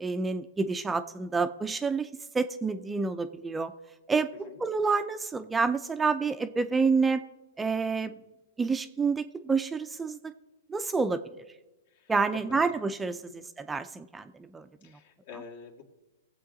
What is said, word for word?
gidişatında başarılı hissetmediğin olabiliyor. Eee, bu Evet. konular nasıl? Yani, mesela bir ebeveynle, eee, ilişkindeki başarısızlık nasıl olabilir? Yani, nerede başarısız hissedersin kendini böyle bir noktada? Eee, bu